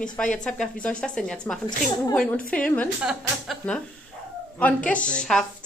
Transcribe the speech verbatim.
Ich war jetzt, hab gedacht, wie soll ich das denn jetzt machen? Trinken, holen und filmen. Ne? Und geschafft.